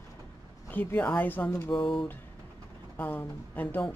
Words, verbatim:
keep your eyes on the road, um, and don't